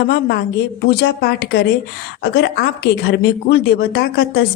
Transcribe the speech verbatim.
क्षमा मांगे, पूजा पाठ करें। अगर आपके घर में कुल देवता का तस्वीर